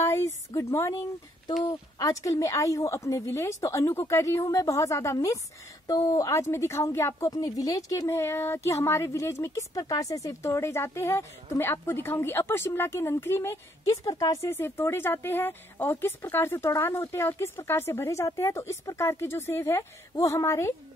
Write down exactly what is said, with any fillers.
Guys good morning. तो आजकल मैं आई हूँ अपने विलेज, तो अनु को कर रही हूँ मैं बहुत ज्यादा मिस। तो आज मैं दिखाऊंगी आपको अपने विलेज के में कि हमारे विलेज में किस प्रकार से सेब तोड़े जाते हैं। तो मैं आपको दिखाऊंगी अपर शिमला के ननखरी में किस प्रकार से सेब तोड़े जाते हैं और किस प्रकार से तोड़ान होते हैं और किस प्रकार से भरे जाते हैं। तो इस प्रकार के जो सेब है वो हमारे